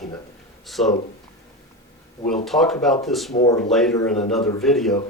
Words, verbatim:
So we'll talk about this more later in another video.